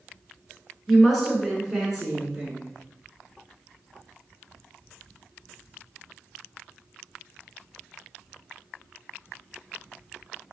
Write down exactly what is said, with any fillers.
You must have been fancying things.